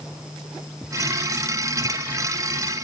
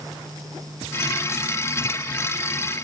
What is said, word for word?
(no speech)